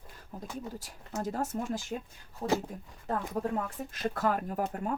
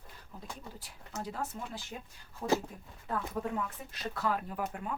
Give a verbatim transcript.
Ось такі будуть Adidas, можна ще ходити. Так, вапермакси, шикарні вапермакси.